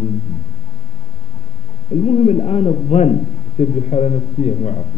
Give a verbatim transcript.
المهم الآن الظن تصير في حالة نفسية معه